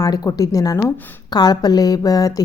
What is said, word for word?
ಮಾಡಿಕೊಟ್ಟಿದ್ದೆ ನಾನು ಕಾಳು ಪಲ್ಯ